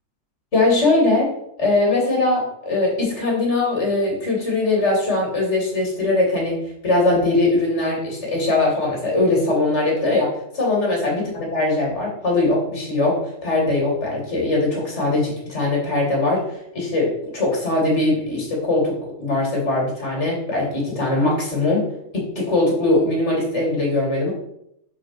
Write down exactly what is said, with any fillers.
Yani şöyle, e, mesela e, İskandinav e, kültürüyle biraz şu an özdeşleştirerek hani biraz daha deri ürünler işte eşyalar falan mesela öyle salonlar yapılır ya. Salonda mesela bir tane berjer var. Halı yok, bir şey yok. Perde yok belki ya da çok sadecik bir tane perde var. İşte çok sade bir işte koltuk varsa var bir tane. Belki iki tane maksimum. İki koltuklu minimalist ev bile görmedim.